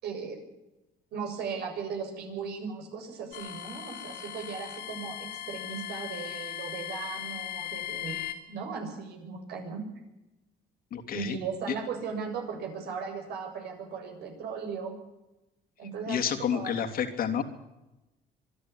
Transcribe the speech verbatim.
eh, no sé, la piel de los pingüinos, cosas así, ¿no? O sea, su ya era así como extremista de lo vegano, de, ¿no? Así, muy cañón. Ok. Y estarla ¿Y, cuestionando porque pues ahora ya estaba peleando por el petróleo. Entonces y así eso como que le como, afecta, ¿no?